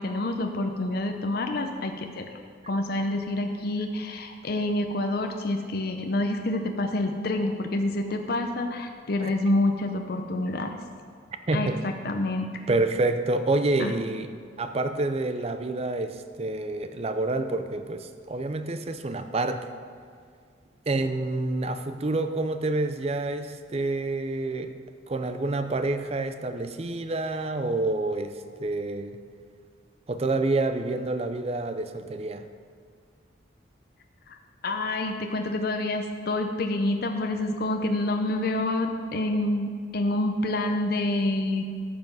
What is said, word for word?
tenemos la oportunidad de tomarlas, hay que hacerlo. Como saben decir aquí en Ecuador, si es que no dejes que se te pase el tren, porque si se te pasa, pierdes muchas oportunidades. Exactamente. Perfecto. Oye, y aparte de la vida este, laboral, porque pues obviamente esa es una parte. En a futuro, ¿cómo te ves ya este, con alguna pareja establecida o este... ¿O todavía viviendo la vida de soltería? Ay, te cuento que todavía estoy pequeñita, por eso es como que no me veo en, en un plan de